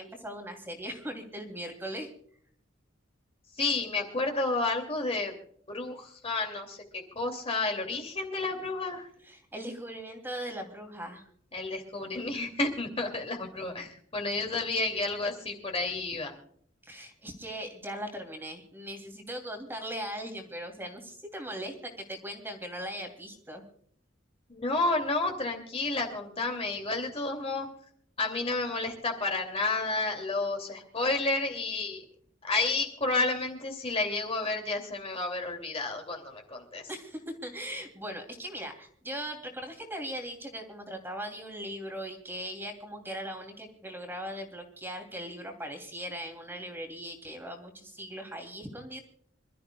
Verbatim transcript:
He empezado una serie ahorita el miércoles. Sí, me acuerdo algo de bruja, no sé qué cosa, el origen de la bruja. El descubrimiento de la bruja. El descubrimiento de la bruja. Bueno, yo sabía que algo así por ahí iba. Es que ya la terminé. Necesito contarle a alguien, pero o sea, no sé si te molesta que te cuente aunque no la haya visto. No, no, tranquila, contame. Igual de todos modos, a mí no me molesta para nada los spoilers y ahí probablemente si la llego a ver ya se me va a haber olvidado cuando me contes. Bueno, es que mira, yo, ¿recuerdas que te había dicho que como trataba de un libro y que ella como que era la única que lograba desbloquear que el libro apareciera en una librería y que llevaba muchos siglos ahí escondido?